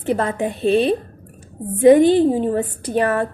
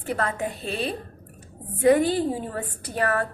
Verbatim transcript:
इसके बाद है ज़री यूनिवर्सिटियाँ